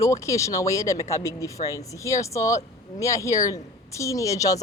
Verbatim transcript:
location and where you there make a big difference. Here, so me I hear teenagers